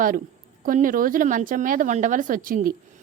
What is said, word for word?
వారు కొన్ని రోజులు మంచం మీద ఉండవలసి వచ్చింది.